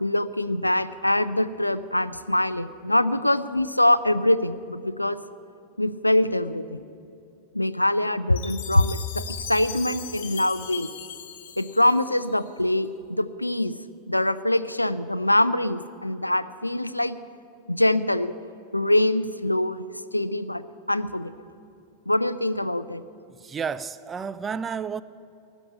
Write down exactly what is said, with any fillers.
looking back at the trip and smiling, not because we saw everything, but because we felt everything. Meghalaya doesn't promise the excitement in loud ways. It promises the play, the peace, the reflection, the memories, and that feels like gentle rain, slow, steady, but unforgettable. What do you think about it? Yes, uh, when I was